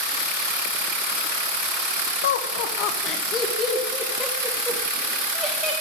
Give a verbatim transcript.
(no speech)